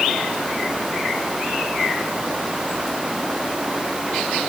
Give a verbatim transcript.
(no speech)